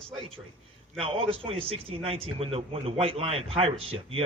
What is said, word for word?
slave trade. Now, August twentieth, sixteen nineteen, when the when the White Lion pirate ship, you